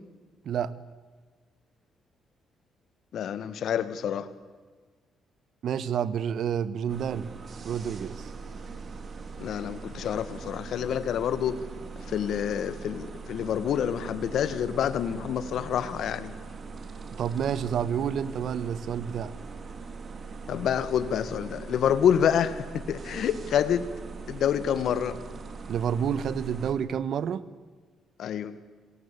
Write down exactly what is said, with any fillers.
لا. لا انا مش عارف بصراحة. ماشي صح، بر... آه، برندان رودريجيز. لا لا ما كنتش اعرفه بصراحة. خلي بالك انا برضو في ال في ال في ليفربول انا ما حبيتهاش غير بعد ما محمد صلاح راح يعني. طب ماشي صح، بيقول انت بقى السؤال بتاعك. طب بقى خد بقى السؤال ده، ليفربول بقى خدت الدوري كام مرة؟ ليفربول خدت الدوري كام مرة؟ ايوه.